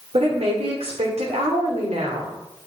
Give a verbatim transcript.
but it may be expected hourly now.